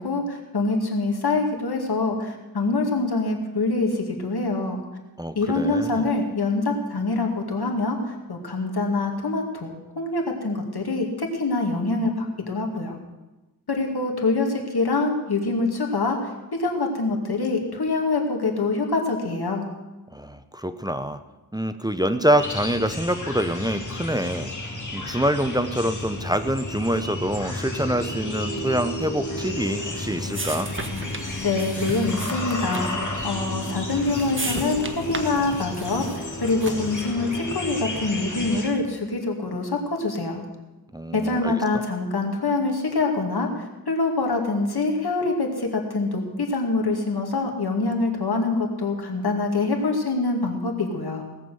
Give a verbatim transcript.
고 병해충이 쌓이기도 해서 작물 성장에 불리해지기도 해요. 어, 이런 그래. 현상을 연작장애라고도 하며 또 감자나 토마토, 콩류 같은 것들이 특히나 영향을 받기도 하고요. 그리고 돌려짓기랑 유기물 추가, 휴경 같은 것들이 토양 회복에도 효과적이에요. 어, 그렇구나. 음, 그 연작 장애가 생각보다 영향이 크네. 음, 주말 농장처럼 좀 작은 규모에서도 실천할 수 있는 토양 회복 팁이 혹시 있을까? 네, 물론 있습니다. 어, 작은 규모에서는 흙이나 낙엽, 그리고 음식물 찌꺼기 같은 유기물을 주기적으로 섞어주세요. 어, 계절마다 알겠어. 잠깐 토양을 쉬게 하거나 클로버라든지 헤어리 배치 같은 녹비 작물을 심어서 영양을 더하는 것도 간단하게 해볼 수 있는 방법이고요.